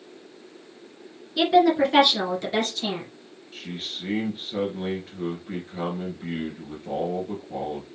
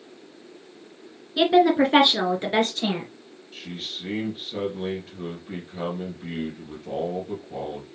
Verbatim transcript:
He had been the professional with the best chance. She seemed suddenly to have become imbued with all the qualities